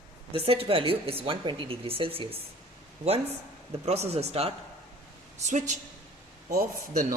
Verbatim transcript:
The set value is one hundred twenty degrees Celsius. Once the processor starts, switch off the knob.